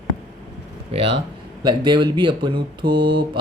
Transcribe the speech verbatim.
Wait ah. Like there will be a penutup